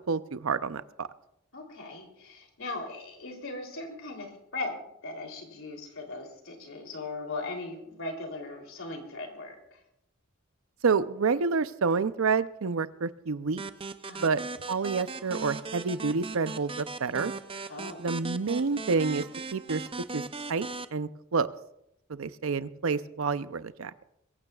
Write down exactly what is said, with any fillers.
pull too hard on that spot. So, regular sewing thread can work for a few weeks, but polyester or heavy duty thread holds up better. The main thing is to keep your stitches tight and close so they stay in place while you wear the jacket.